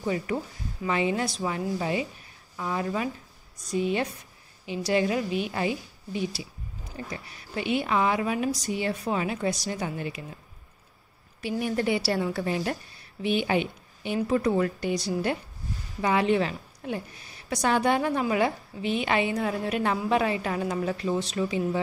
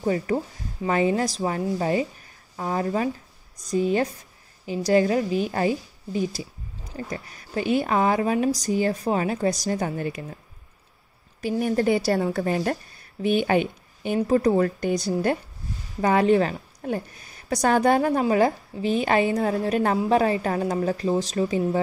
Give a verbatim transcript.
equal to minus one by R one C F integral V I dt. Okay. അപ്പോൾ ഈ R വണ്ണും C എഫും ആണ് ക്വസ്റ്റിന് തന്നിരിക്കുന്നത്. പിന്നെ എന്ത് ഡേറ്റയാണ് നമുക്ക് വേണ്ടത്? വി ഐ ഇൻപുട്ട് വോൾട്ടേജിൻ്റെ വാല്യൂ വേണം അല്ലേ. അപ്പോൾ സാധാരണ നമ്മൾ വി ഐ എന്ന് പറഞ്ഞൊരു നമ്പറായിട്ടാണ് നമ്മൾ ക്ലോസ് ലൂപ്പ് ഇൻവേർട്ട്